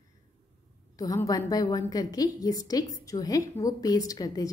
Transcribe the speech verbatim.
तो हम one by one करके ये स्टिक्स जो है वो पेस्ट करते जाएंगे।